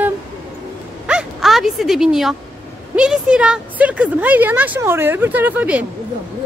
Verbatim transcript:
Heh, abisi de biniyor. Melisira sür kızım. Hayır yanaşma oraya, öbür tarafa bin.